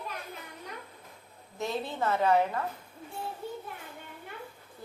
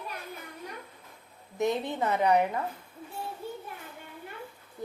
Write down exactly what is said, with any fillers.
Devi Narayana